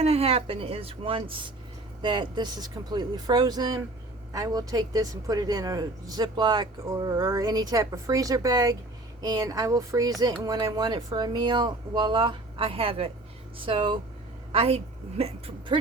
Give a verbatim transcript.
going to happen is once that this is completely frozen, I will take this and put it in a Ziploc or, or any type of freezer bag, and I will freeze it, and when I want it for a meal, voila, I have it. So I pretty